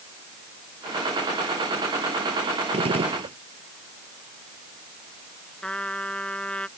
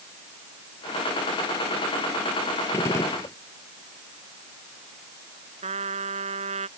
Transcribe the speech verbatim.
(no speech)